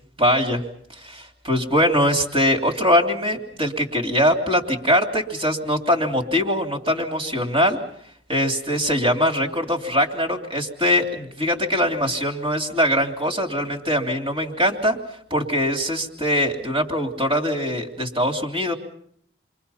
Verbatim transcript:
Vaya. Pues bueno, este otro anime del que quería platicarte, quizás no tan emotivo, no tan emocional, este se llama Record of Ragnarok. Este, fíjate que la animación no es la gran cosa, realmente a mí no me encanta porque es este de una productora de, de Estados Unidos.